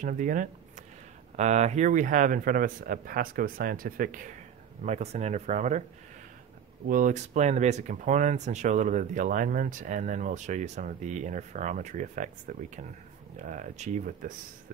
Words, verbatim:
of the unit. Uh, here we have in front of us a Pasco Scientific Michelson interferometer. We'll explain the basic components and show a little bit of the alignment, and then we'll show you some of the interferometry effects that we can uh, achieve with this